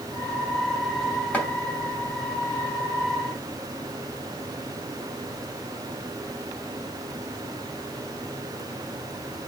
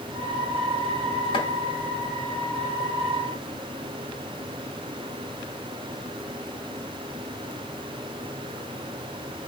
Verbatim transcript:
(no speech)